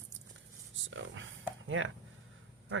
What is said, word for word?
So, yeah.